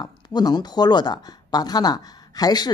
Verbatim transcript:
不能脱落的，把它呢还是